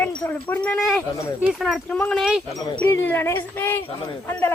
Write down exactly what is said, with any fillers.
சொல்ல புரிந்தனே ஈசனார் திருமங்கனை கிரீடில நேசமே அந்த